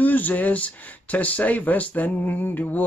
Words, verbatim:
chooses to save us, then